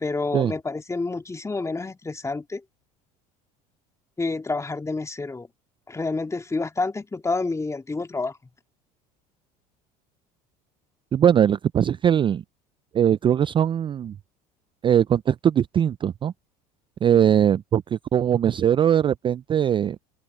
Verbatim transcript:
pero me Sí. parece muchísimo menos estresante que trabajar de mesero. Realmente fui bastante explotado en mi antiguo trabajo. Y bueno, lo que pasa es que el, eh, creo que son eh, contextos distintos, ¿no? Eh, porque como mesero de repente